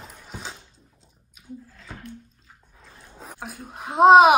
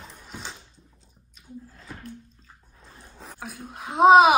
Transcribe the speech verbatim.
好。